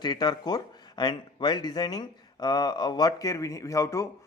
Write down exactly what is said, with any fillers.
stator core, and while designing uh, what care we, we have to